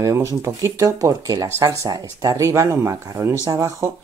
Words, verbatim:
Movemos un poquito porque la salsa está arriba, los macarrones abajo